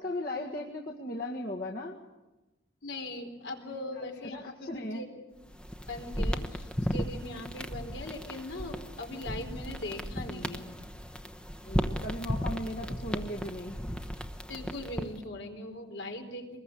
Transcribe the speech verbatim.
कभी लाइव देखने को तो मिला नहीं होगा ना। नहीं, अब वैसे यहाँ पे कुछ भी नहीं है। स्टेडियम बन गया है, स्टेडियम यहाँ भी बन गया है, लेकिन ना अभी लाइव मैंने देखा नहीं है। कभी मौका मिलेगा तो छोड़ेंगे भी नहीं। बिल्कुल भी नहीं छोड़ेंगे, वो लाइव देखने